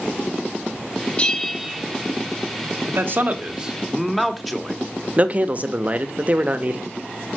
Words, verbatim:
That son of his, Mountjoy. No candles had been lighted, but they were not needed.